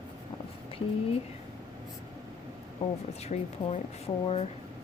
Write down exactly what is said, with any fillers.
of P over three point four